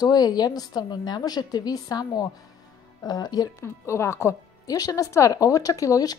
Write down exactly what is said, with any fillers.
To je jednostavno, ne možete vi samo, uh, jer ovako, još jedna stvar, ovo čak i logički